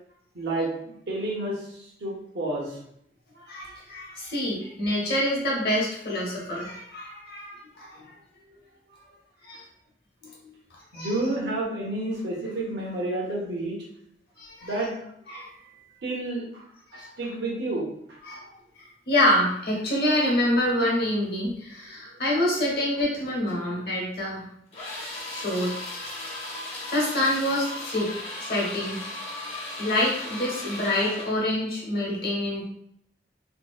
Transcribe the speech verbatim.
like telling us to pause. See, nature is the best philosopher. Do you have any specific memory at the beach that still stick with you? Yeah, actually, I remember one evening I was sitting with my mom at the shore. The sun was sit- setting like this bright orange melting in